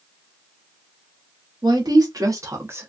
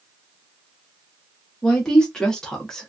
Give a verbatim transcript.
Why these dress togs?